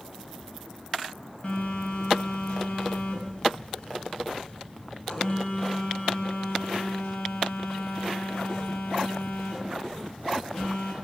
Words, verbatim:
(no speech)